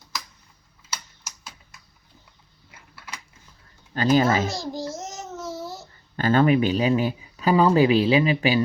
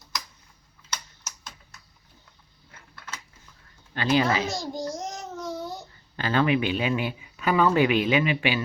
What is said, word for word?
อันนี้อะไรน้องเบบีเล่นนี้อ่าน้องเบบีเล่นนี้ถ้าน้องเบบีเล่นไม่เป็น